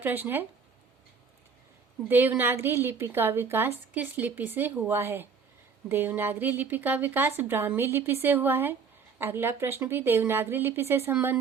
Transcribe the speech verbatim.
प्रश्न है, देवनागरी लिपि का विकास किस लिपि से हुआ है? देवनागरी लिपि का विकास ब्राह्मी लिपि से हुआ है। अगला प्रश्न भी देवनागरी लिपि से संबंधित